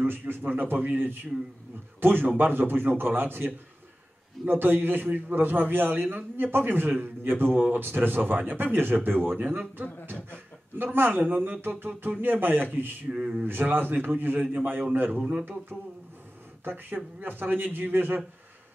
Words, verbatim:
już, już można powiedzieć późną, bardzo późną kolację. No to i żeśmy rozmawiali, no nie powiem, że nie było odstresowania, pewnie, że było, nie? No to, to normalne, no, no to, to tu nie ma jakichś y, żelaznych ludzi, że nie mają nerwów, no to tu tak się, ja wcale nie dziwię, że